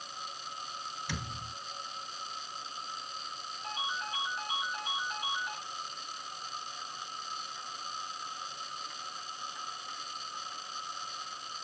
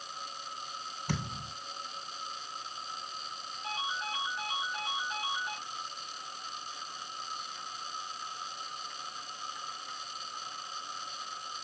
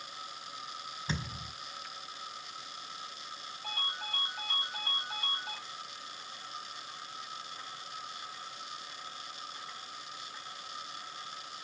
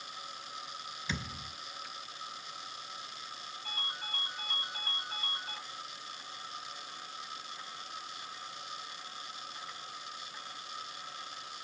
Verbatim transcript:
(no speech)